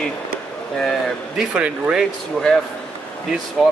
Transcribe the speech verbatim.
Uh, different rates you have this